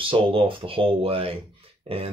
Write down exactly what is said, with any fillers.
sold off the whole way. And